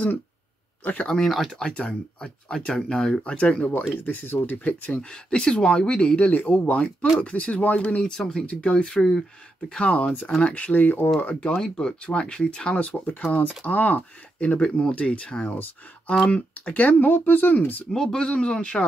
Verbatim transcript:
doesn't look. I mean, I, I don't, I, I don't know. I don't know what it, this is all depicting. This is why we need a little white book. This is why we need something to go through the cards and actually, or a guidebook to actually tell us what the cards are in a bit more details. Um, again, more bosoms, more bosoms on show.